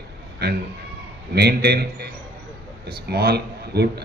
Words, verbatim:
and maintain a small good